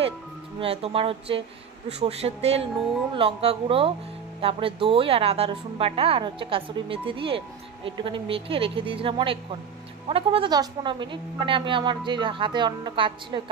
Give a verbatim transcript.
তোমার হচ্ছে একটু সর্ষের তেল, নুন, লঙ্কা গুঁড়ো, তারপরে দই আর আদা রসুন বাটা আর হচ্ছে কাসুরি মেথি দিয়ে একটুখানি মেখে রেখে দিয়েছিলাম অনেকক্ষণ অনেকক্ষণ বলতে দশ পনেরো মিনিট। মানে আমি আমার যে হাতে অন্য কাজ ছিল